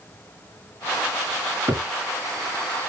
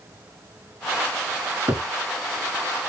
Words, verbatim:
(no speech)